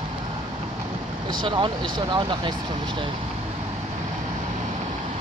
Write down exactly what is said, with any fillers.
Ist schon auch, ist schon auch nach rechts schon bestellt.